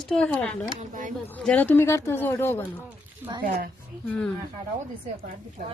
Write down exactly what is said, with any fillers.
খারাপ না, যারা তুমি কাটতেছো ওটাও ভালো।